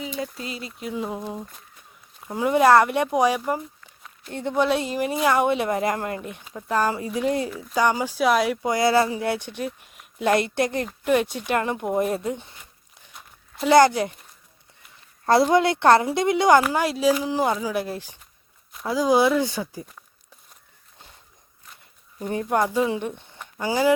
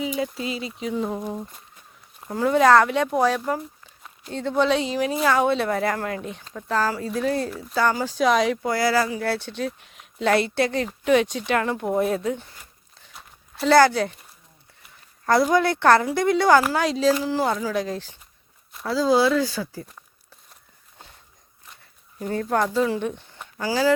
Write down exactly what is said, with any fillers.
എത്തിയിരിക്കുന്നു. നമ്മൾ രാവിലെ പോയപ്പം ഇതുപോലെ ഈവനിങ് ആവുമല്ലോ വരാൻ വേണ്ടി. അപ്പം താ ഇതിന് താമസിച്ചായി പോയാലാന്ന് വിചാരിച്ചിട്ട് ലൈറ്റൊക്കെ ഇട്ട് വെച്ചിട്ടാണ് പോയത് അല്ലേ അജയ്? അതുപോലെ ഈ കറണ്ട് ബില്ല് വന്നാൽ ഇല്ലെന്നൊന്നും അറിഞ്ഞൂടെ ഗൈസ്, അത് വേറൊരു സത്യം. ഇനിയിപ്പോൾ അതുണ്ട്. അങ്ങനെ